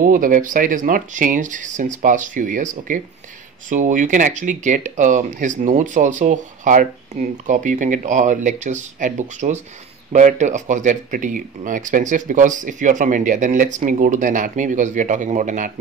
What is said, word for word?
Oh, the website is not changed since past few years. Okay, so you can actually get um, his notes also hard copy. You can get uh, lectures at bookstores, but uh, of course they're pretty uh, expensive, because if you are from India, then let's me go to the anatomy, because we are talking about anatomy.